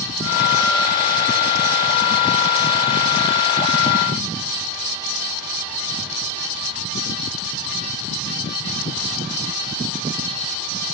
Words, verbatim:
(no speech)